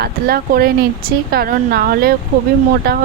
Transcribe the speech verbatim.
পাতলা করে নিচ্ছি, কারণ না হলে খুবই মোটা